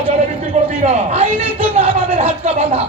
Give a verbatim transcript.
যারা বিক্রি করবি না, আইনের জন্য আমাদের হাতটা বাঁধা।